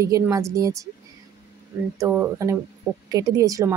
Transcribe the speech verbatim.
মৃগেল মাছ নিয়েছি। তো এখানে ও কেটে দিয়েছিল